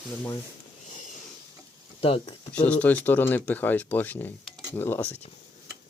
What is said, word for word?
Нормально. Так, тепер... Що з тої сторони пихаєш поршня і вилазить.